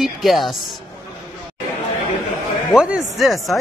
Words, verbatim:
cheap gas. What is this? I